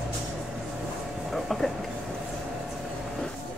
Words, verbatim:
Oh, okay.